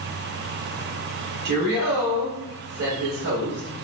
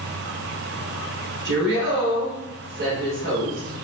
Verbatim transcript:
Cheerio, said his host.